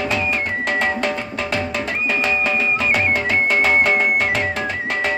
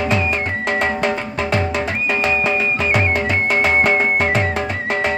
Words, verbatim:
(no speech)